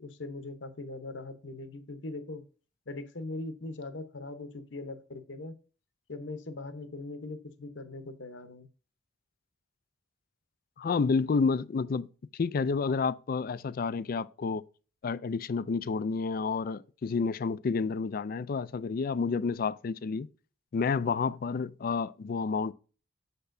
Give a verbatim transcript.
उससे मुझे काफ़ी ज़्यादा राहत मिलेगी क्योंकि देखो एडिक्शन मेरी इतनी ज़्यादा ख़राब हो चुकी है लत करके ना कि अब मैं इससे बाहर निकलने के लिए कुछ भी करने को तैयार हूँ। हाँ बिल्कुल, मतलब ठीक है, जब अगर आप ऐसा चाह रहे हैं कि आपको एडिक्शन अपनी छोड़नी है और किसी नशा मुक्ति केंद्र में जाना है, तो ऐसा करिए, आप मुझे अपने साथ ले चलिए। मैं वहाँ पर अ, वो अमाउंट